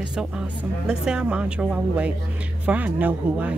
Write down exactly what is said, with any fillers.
It's so awesome. Let's say our mantra while we wait. For I know who I